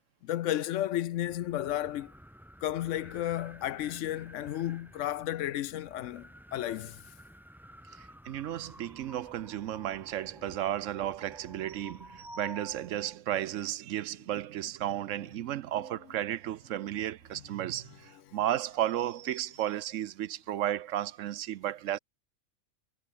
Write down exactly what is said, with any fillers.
The cultural richness in bazaar becomes like a artisan and who craft the tradition un- alive. And you know, speaking of consumer mindsets, bazaars allow flexibility. Vendors adjust prices, gives bulk discount, and even offer credit to familiar customers. Malls follow fixed policies which provide transparency but less.